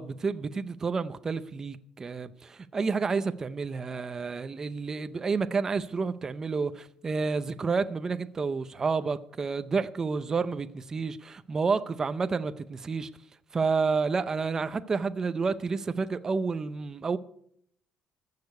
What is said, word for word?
بت بتدّي طابع مختلف ليك، آه، أي حاجة عايزها بتعملها، ال ال أي مكان عايز تروحه بتعمله، آآ، ذكريات ما بينك أنت وصحابك، آه، ضحك وهزار ما بيتنسيش، مواقف عامةً ما بتتنسيش. فلأ أنا أنا حتى لحد دلوقتي لسه فاكر أول م أو